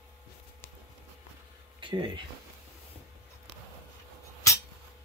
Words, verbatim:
Okay.